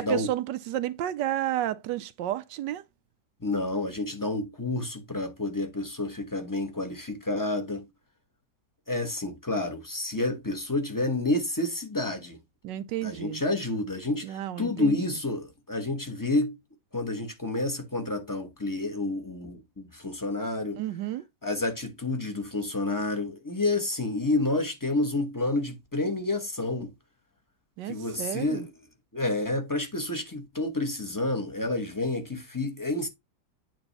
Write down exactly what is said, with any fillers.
A dá pessoa um, não precisa nem pagar transporte, né? não, a gente dá um curso para poder a pessoa ficar bem qualificada. É assim, claro, se a pessoa tiver necessidade, Eu a entendi. gente ajuda. A gente, Não, tudo entendi. isso a gente vê quando a gente começa a contratar o cliente, o, o- o funcionário, Uhum. as atitudes do funcionário. E é assim, e nós temos um plano de premiação É que sério? você é para as pessoas que estão precisando, elas vêm aqui, fi- é